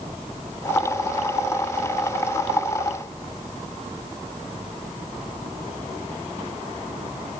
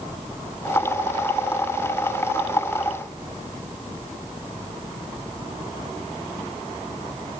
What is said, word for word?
(no speech)